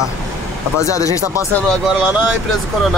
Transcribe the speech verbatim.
Rapaziada, a gente tá passando agora lá na empresa do Coronel.